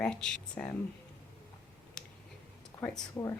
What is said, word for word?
stretch. It's, um, it's quite sore.